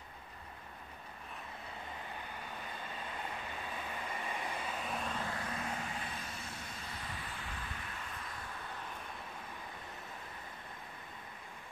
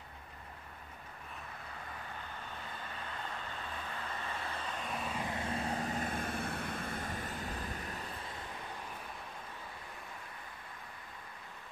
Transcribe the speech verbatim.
(no speech)